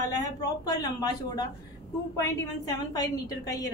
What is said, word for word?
वाला है। प्रॉपर लंबा चौड़ा two point seven five metre का ये